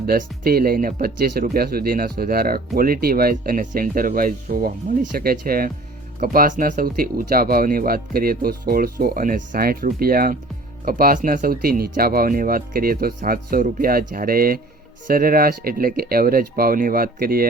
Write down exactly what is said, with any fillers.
દસથી લઈને પચીસ રૂપિયા સુધીના સુધારા ક્વોલિટી વાઇઝ અને સેન્ટર વાઇઝ જોવા મળી શકે છે. કપાસના સૌથી ઊંચા ભાવની વાત કરીએ તો સોળસો અને સાઠ રૂપિયા. કપાસના સૌથી નીચા ભાવની વાત કરીએ તો સાતસો રૂપિયા. જ્યારે સરેરાશ એટલે કે એવરેજ ભાવની વાત કરીએ